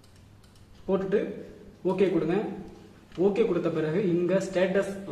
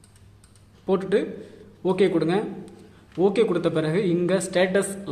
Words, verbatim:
போட்டுட்டு ஓகே கொடுங்க. ஓகே கொடுத்த பிறகு இங்க ஸ்டேட்டஸ்